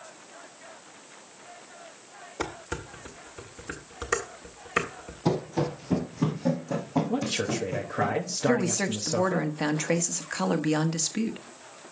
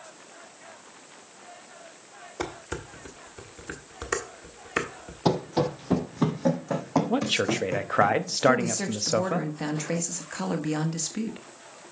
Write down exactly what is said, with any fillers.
What church rate? I cried, starting up from the sofa. We searched the border and found traces of color beyond dispute.